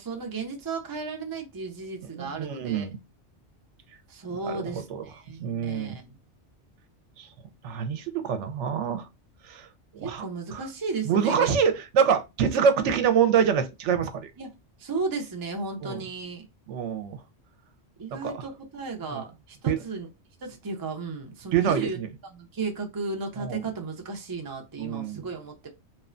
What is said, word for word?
その現実は変えられないっていう事実があるので、うん、そうですね。うん、何するかな。結構難しいですね。難しい。なんか哲学的な問題じゃないですか。違いますかね。いや、そうですね。本当に。うん、意外と答えが一つ一つっていうか、うん、そのにじゅうよじかんの計画の立て方難しいなって今すごい思って。